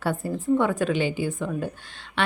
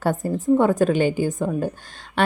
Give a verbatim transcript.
കസിൻസും കുറച്ച് റിലേറ്റീവ്സും ഉണ്ട്.